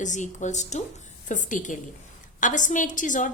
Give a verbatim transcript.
Is equals to fifty के लिए। अब इसमें एक चीज और